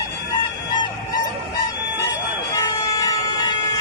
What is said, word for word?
(no speech)